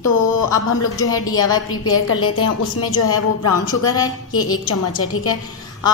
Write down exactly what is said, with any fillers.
तो अब हम लोग जो है डी आई वाई प्रिपेयर कर लेते हैं। उसमें जो है वो ब्राउन शुगर है, ये एक चम्मच है, ठीक है।